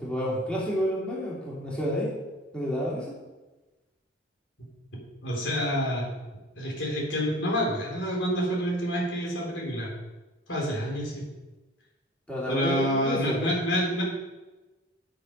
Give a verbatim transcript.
Tipo, un clásico de los memes, pues, nació de ahí. ¿No te daba risa? O sea, es que, es que no me acuerdo cuándo fue la última vez que vi esa película. Fue hace años, sí. Pero te Pero acuerdas del no, inicio. no, no, no-